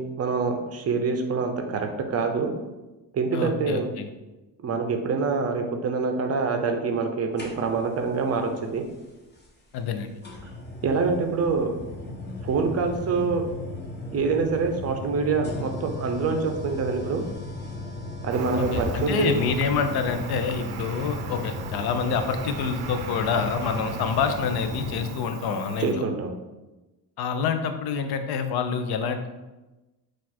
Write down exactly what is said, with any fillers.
మనం షేర్ జేసుకోవడం అంత కరెక్ట్ కాదు. ఎందుకంటే ఓకే. ఓకే. మనకెప్పుడైనా రేపొద్దున కాడ దానికి మనకి కొంచెం ప్రమాదకరంగా మారొచ్చిద్ది. అదేనండి. ఎలాగంటే ఇప్పుడు ఫోను కాల్సు ఏదైనా సరే సోషల్ మీడియా మొత్తం అందులో నుంచి వస్తుంది కదండీ ఇప్పుడు. అది మనతో ఓకే. పరిచయం అంటే మీరేమంటారంటే ఇప్పుడు ఓకే. చాలామంది అపరిచితులతో కూడా మనం సంభాషణ అనేది చేస్తూ ఉంటాం ఆన్‌లైన్‌లో. చేస్తుంటాం. అలాంటప్పుడు ఏంటంటే వాళ్ళు ఎలాంటి